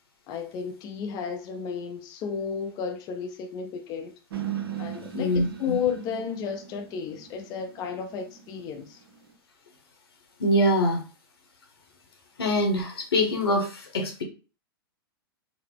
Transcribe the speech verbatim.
I think tea has remained so culturally significant, and like it's more than just a taste, it's a kind of experience. Yeah. And speaking of experience,